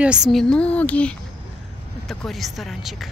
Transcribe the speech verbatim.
Осьминоги. Вот такой ресторанчик.